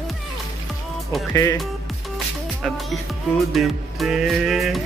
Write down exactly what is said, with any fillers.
okay अब इसको देखते